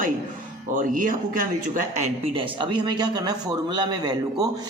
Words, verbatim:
आई और ये आपको क्या मिल चुका है एनपी डैश। अभी हमें क्या करना है, फॉर्मूला में वैल्यू को